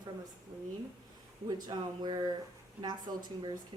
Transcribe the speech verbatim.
from a spleen, which um, where mast cell tumors can